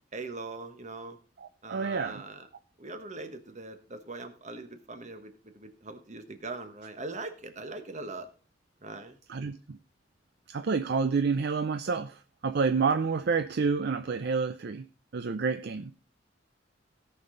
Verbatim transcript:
Halo, you know. Oh yeah. Uh, we are related to that. That's why I'm a little bit familiar with, with, with how to use the gun, right? I like it. I like it a lot, right? I did. I played Call of Duty and Halo myself. I played Modern Warfare two and I played Halo three. Those were great games.